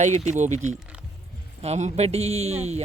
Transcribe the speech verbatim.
കിട്ടി ബോബിക്ക് അമ്പടി